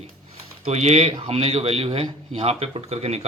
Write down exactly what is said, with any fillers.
तो ये हमने जो वैल्यू है यहाँ पे पुट करके निकाल